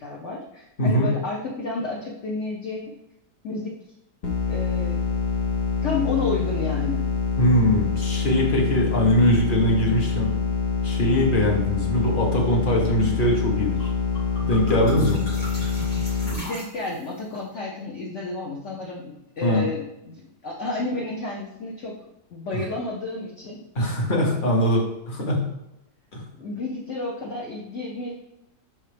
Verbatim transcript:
var. Hı Hani hı. böyle arka planda açıp dinleyeceğin müzik e, tam ona uygun yani. Hmm, şeyi peki anime müziklerine girmişken şeyi beğendiniz mi? Bu Attack on Titan müzikleri çok iyidir. Denk geldiniz mi? Denk geldim. Attack on Titan'ı izledim ama sanırım Ha, e, a- animenin kendisini çok bayılamadığım için anladım. müzikleri o kadar ilgimi